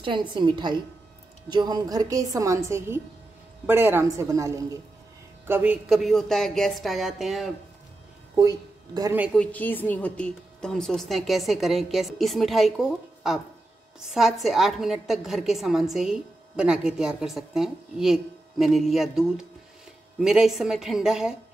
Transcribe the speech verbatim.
Instant सी मिठाई जो हम घर के सामान से ही बड़े आराम से बना लेंगे। कभी कभी होता है गेस्ट आ जाते हैं, कोई घर में कोई चीज़ नहीं होती, तो हम सोचते हैं कैसे करें कैसे। इस मिठाई को आप सात से आठ मिनट तक घर के सामान से ही बना के तैयार कर सकते हैं। ये मैंने लिया दूध, मेरा इस समय ठंडा है,